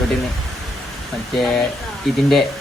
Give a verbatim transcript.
പിന്നെ മറ്റേ ഇതിൻ്റെ